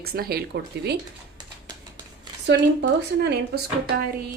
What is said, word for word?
ಮಿಕ್ಸ್ನ ಹೇಳ್ಕೊಡ್ತೀವಿ. ಸೊ ನಿಮ್ಮ ಪರ್ಸನ್ನ ನೆನಪಿಸ್ಕೊತಾ ಇರಿ.